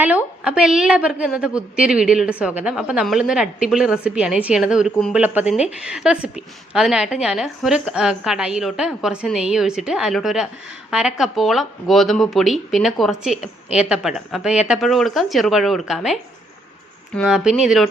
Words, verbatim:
Hello, അപ്പോൾ എല്ലാവർക്കും ഇന്നത്തെ പുതിയൊരു വീഡിയോയിലോട്ട് സ്വാഗതം. അപ്പോൾ നമ്മളിന്നൊരു അടിപൊളി റെസിപ്പിയാണ് ചെയ്യണത്, ഒരു കുമ്പിളപ്പത്തിൻ്റെ റെസിപ്പി. അതിനായിട്ട് ഞാൻ ഒരു കടായിലോട്ട് കുറച്ച് നെയ്യ് ഒഴിച്ചിട്ട് അതിലോട്ട് ഒരു അരക്കപ്പോളം ഗോതമ്പ് പൊടി, പിന്നെ കുറച്ച് ഏത്തപ്പഴം. അപ്പോൾ ഏത്തപ്പഴം കൊടുക്കാം, ചെറുപഴം കൊടുക്കാമേ. പിന്നെ ഇതിലോട്ട്